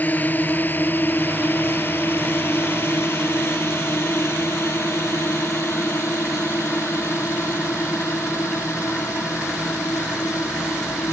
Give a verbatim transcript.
(no speech)